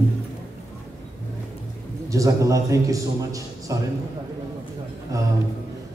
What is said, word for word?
Jazakallah, thank you so much, Saren. Um,